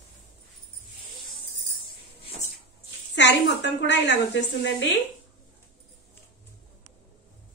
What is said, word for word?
శారీ మొత్తం కూడా ఇలాగ వచ్చేస్తుందండి.